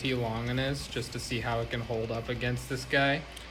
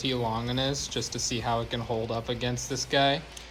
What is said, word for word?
how long it is, just to see how it can hold up against this guy.